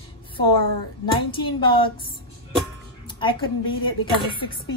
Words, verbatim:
for nineteen bucks. I couldn't beat it because it's six feet.